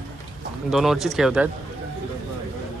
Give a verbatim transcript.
दोन ओव्हरचीच खेळत आहेत.